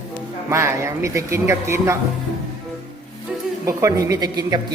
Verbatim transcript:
มายังมีแต่กินกับกินเนาะบุคคลที่มีแต่กินกับกิน